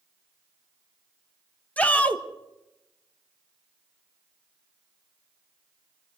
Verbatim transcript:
No!